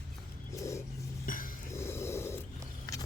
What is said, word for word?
(no speech)